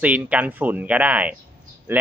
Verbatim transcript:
ซีนกันฝุ่นก็ได้